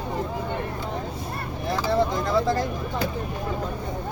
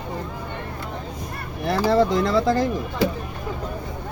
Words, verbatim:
ধন্যবাদ।